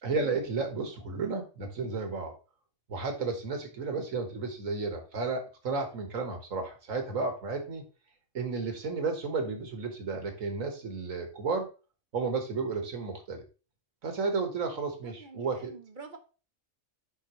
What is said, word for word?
هي لقيت لي لأ بُص كلّنا لابسين زي بعض، وحتى بس الناس الكبيرة بس هي ما بتلبسش زيّنا، فأنا اقتنعت من كلامها بصراحة، ساعتها بقى أقنعتني إن اللي في سِنّي بس هم اللي بيلبسوا اللبس ده، لكن الناس الكبار هم بس بيبقوا لابسين مختلف، فساعتها قُلت لها خلاص ماشي، حلو، ووافقت. حلو، برافو